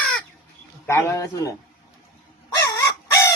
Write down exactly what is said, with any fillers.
Tara na suna.